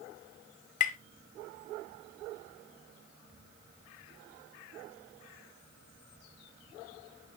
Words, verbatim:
(no speech)